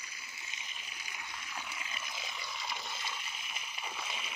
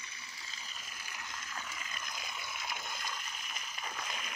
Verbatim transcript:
(no speech)